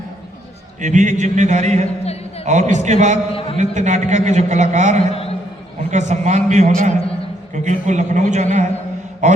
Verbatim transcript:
ये भी एक जिम्मेदारी है। और इसके बाद नृत्य नाटिका के जो कलाकार हैं उनका सम्मान भी होना है, क्योंकि उनको लखनऊ जाना है।